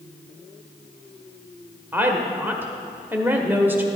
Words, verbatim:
I did not, and Rent knows to